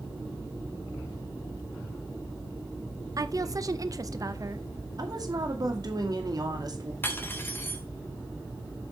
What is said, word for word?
I feel such an interest about her. I was not above doing any honest work.